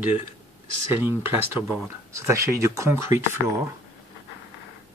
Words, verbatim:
The ceiling plasterboard. So it's actually the concrete floor